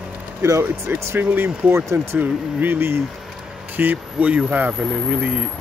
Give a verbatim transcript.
you know, it's extremely important to really keep what you have and really